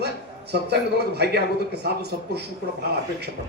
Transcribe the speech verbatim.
ಸತ್ಸಂಗದೊಳಗೆ ಭಾಗ್ಯ ಆಗೋದಕ್ಕೆ ಸಾಧು ಸತ್ಪುರುಷರು ಕೂಡ ಬಹಳ ಅಪೇಕ್ಷೆ ಪಡ್ತಾರೆ.